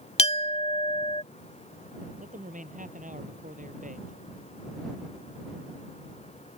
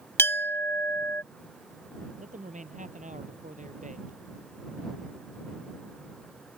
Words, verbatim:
Let them remain half an hour before they are baked.